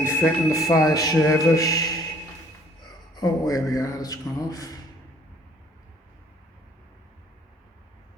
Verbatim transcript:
Fitting the fire service. Oh, here we are, it's gone off.